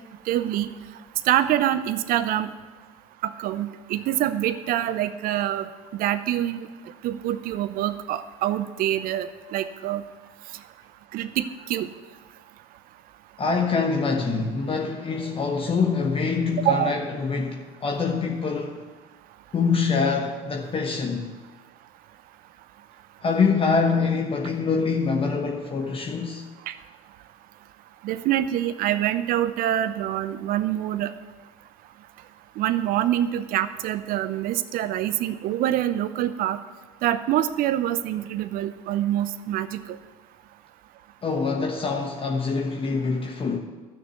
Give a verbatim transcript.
actively started on Instagram account. It is a bit uh, like uh, that you to put your work o- out there, uh, like uh, critique you. I can imagine, but it's also a way to connect with other people who share that passion. Have you had any particularly memorable photo shoots? Definitely, I went out uh, on one more one morning to capture the mist rising over a local park. The atmosphere was incredible, almost magical. Oh, well, that sounds absolutely beautiful.